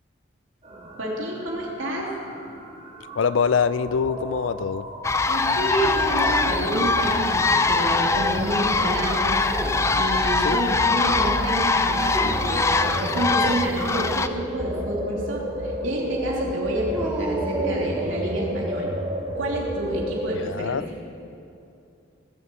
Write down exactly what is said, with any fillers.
Joaquín, ¿cómo estás? Hola Paola, bien y tú, ¿cómo va todo? Aquí viendo una película que acabé de ver y sí, me gusta porque son distintas, ¿no? Porque hay equipos de fútbol son, y en este caso te voy a preguntar acerca de la Liga Española. ¿Cuál es tu equipo de Ya. preferencia?